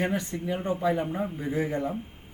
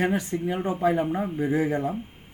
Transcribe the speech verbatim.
এখানে সিগন্যালটাও পাইলাম না, বের হয়ে গেলাম।